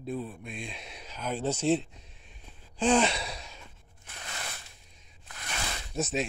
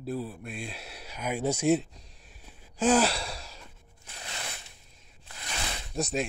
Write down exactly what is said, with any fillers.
Do it, man. All right, let's hit it. That's that.